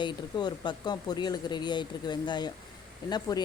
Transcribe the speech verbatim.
ஆகிட்டுருக்கு. ஒரு பக்கம் பொரியலுக்கு ரெடி ஆகிட்டுருக்கு வெங்காயம். என்ன பொரியல்